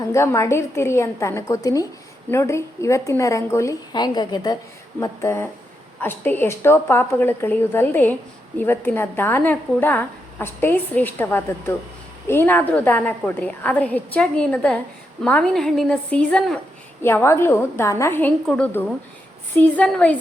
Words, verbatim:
ಹಂಗೆ ಮಾಡಿರ್ತೀರಿ ಅಂತ ಅನ್ಕೋತೀನಿ. ನೋಡ್ರಿ ಇವತ್ತಿನ ರಂಗೋಲಿ ಹೆಂಗಾಗ್ಯದ. ಮತ್ತು ಅಷ್ಟೇ ಎಷ್ಟೋ ಪಾಪಗಳು ಕಳೆಯುವುದಲ್ಲದೆ ಇವತ್ತಿನ ದಾನ ಕೂಡ ಅಷ್ಟೇ ಶ್ರೇಷ್ಠವಾದದ್ದು. ಏನಾದರೂ ದಾನ ಕೊಡ್ರಿ, ಆದರೆ ಹೆಚ್ಚಾಗಿ ಏನದ ಮಾವಿನ ಹಣ್ಣಿನ ಸೀಸನ್ ಯಾವಾಗಲೂ ದಾನ ಹೆಂಗೆ ಕೊಡೋದು, ಸೀಸನ್ ವೈಸ್